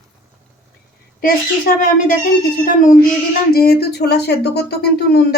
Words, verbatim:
test হিসাবে আমি দেখেন কিছুটা নুন দিয়ে দিলাম, যেহেতু ছোলা সেদ্ধ করতেও কিন্তু নুন